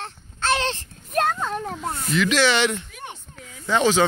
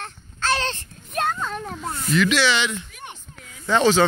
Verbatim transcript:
I just jumped on the back. You did? That was a